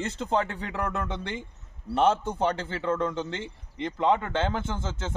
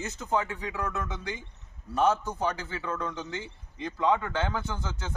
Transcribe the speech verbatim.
East forty feet road ఉంటుంది, north forty feet road ఉంటుంది. ఈ ప్లాట్ డైమెన్షన్స్ వచ్చేసి